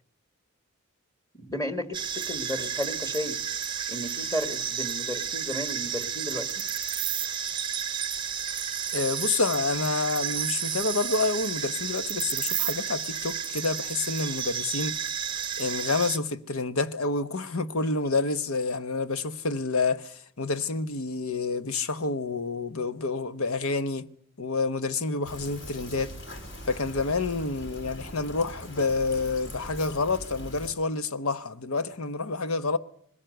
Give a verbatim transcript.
بما إنك جبت سيرة المدرس، هل أنت شايف إن في فرق بين المدرسين زمان والمدرسين دلوقتي؟ آه، بص انا مش متابع برضو قوي المدرسين دلوقتي، بس بشوف حاجات على التيك توك كده، بحس ان المدرسين انغمزوا في الترندات قوي. كل كل مدرس، يعني انا بشوف المدرسين بي بيشرحوا ب- ب- باغاني، ومدرسين بيبقوا حافظين الترندات. فكان زمان يعني احنا نروح ب- بحاجة غلط فالمدرس هو اللي يصلحها، دلوقتي احنا نروح بحاجة غلط